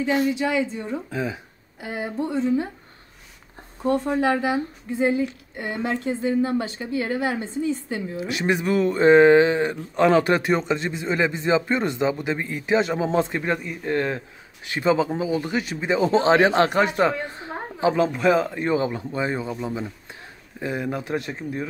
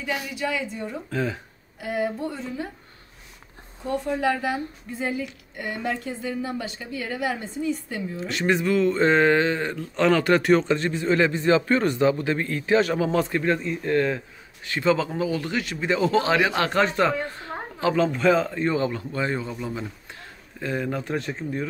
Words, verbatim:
Rica ediyorum. Evet. Ee, bu ürünü kuaförlerden, güzellik e, merkezlerinden başka bir yere vermesini istemiyorum. Şimdi biz bu e, anahtar tüyo kalıcı biz öyle biz yapıyoruz da bu da bir ihtiyaç ama maske biraz e, şifa bakımında olduğu için bir de o yok, arayan arkadaş da ablam boya yok ablam boya yok ablam benim. E, natural çekim diyoruz.